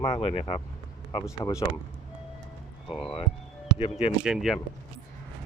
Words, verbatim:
มากเลยนะครับท่านผู้ชมโอ้ยเยี่ยมเยี่ยมเยี่ยมเยี่ยม